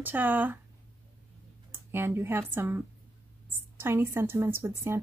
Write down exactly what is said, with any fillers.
Santa, and you have some tiny sentiments with Santa.